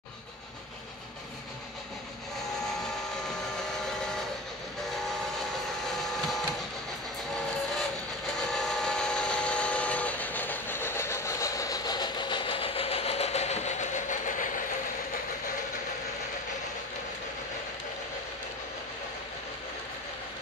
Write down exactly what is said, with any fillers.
(no speech)